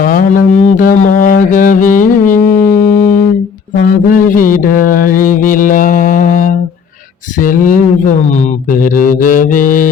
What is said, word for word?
ஆனந்தமாகவே அதைவிட அழிவில்லா செல்வம் பெருகவே